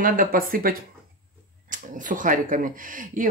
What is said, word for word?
Надо посыпать сухариками. И